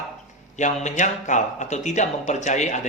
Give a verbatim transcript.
yang menyangkal atau tidak mempercayai ada